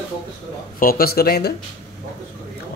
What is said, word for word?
Focus कर रहे हैं इधर।